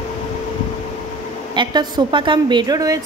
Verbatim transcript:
একটা sofa cum বেডও রয়েছে।